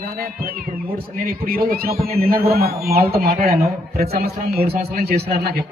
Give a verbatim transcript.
ఇప్పుడు మూడు నేను ఇప్పుడు ఈ రోజు వచ్చినప్పుడు నేను నిన్న కూడా మా వాళ్ళతో మాట్లాడాను. ప్రతి సంవత్సరం మూడు సంవత్సరాలు చేస్తున్నారు నాకు